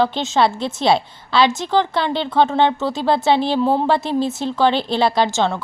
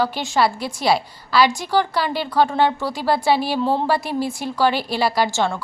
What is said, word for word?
ব্লকের সাতগেছিয়ায় আরজিকর কাণ্ডের ঘটনার প্রতিবাদ জানিয়ে মোমবাতি মিছিল করে এলাকার জনগণ।